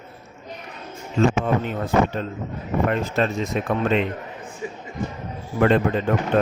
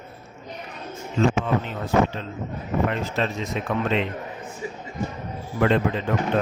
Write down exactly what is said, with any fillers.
लुभावनी hospital, five star जैसे कमरे, बड़े बड़े डॉक्टर।